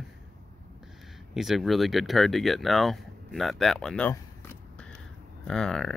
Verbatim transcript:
He's a really good card to get now. Not that one though. Alright.